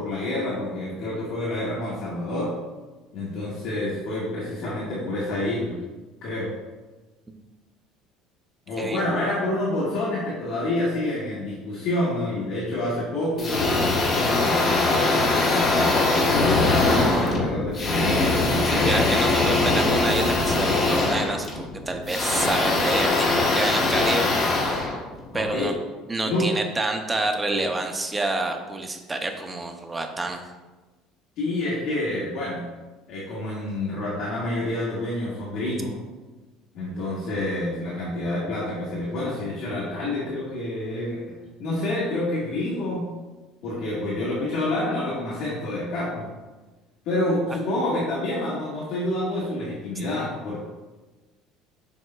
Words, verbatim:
por la guerra, porque creo que fue de la guerra con El Salvador. Entonces fue precisamente por esa isla, creo. O Qué bueno, era por unos bolsones que todavía siguen en discusión, ¿no? Y de hecho hace poco Vieras que nosotros tenemos una isla que se llama Torneras, que tal vez sabes de ella, que queda en el Caribe, pero no, no tiene tanta relevancia publicitaria como Roatán. Sí, es que, bueno, eh, como en Roatán la mayoría de los dueños son gringos, entonces la cantidad de plata que se le... Bueno, si de hecho el alcalde creo que... No sé, creo que es gringo, porque pues yo lo he escuchado hablar, no hablo con acento de acá. Pero supongo que también, no, no estoy dudando de su legitimidad, por,